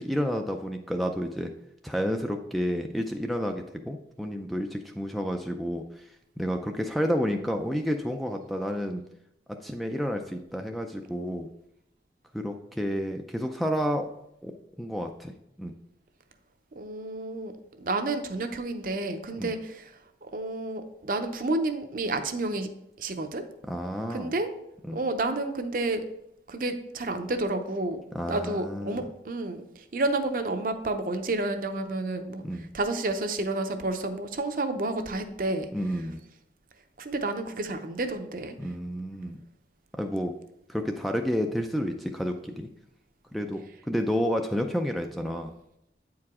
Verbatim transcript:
일어나다 보니까 나도 이제 자연스럽게 일찍 일어나게 되고 부모님도 일찍 주무셔가지고 내가 그렇게 살다 보니까 어 이게 좋은 것 같다. 나는 아침에 일어날 수 있다 해가지고 그렇게 계속 살아온 것 같아. 음, 어, 나는 저녁형인데, 음. 근데, 어, 나는 부모님이 아침형이시거든? 아, 근데, 음, 어, 나는 근데 그게 잘 안 되더라고. 나도, 아, 어머, 음, 일어나 보면 엄마 아빠 뭐 언제 일어났냐고 하면은 뭐 음, 다섯 시, 여섯 시 일어나서 벌써 뭐 청소하고 뭐 하고 다 했대. 음, 근데 나는 그게 잘 안 되던데. 음. 아니 뭐 그렇게 다르게 될 수도 있지 가족끼리. 그래도 근데 너가 저녁형이라 했잖아.